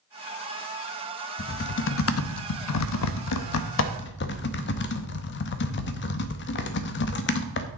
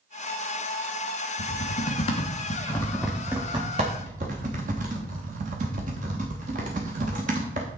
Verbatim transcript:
(no speech)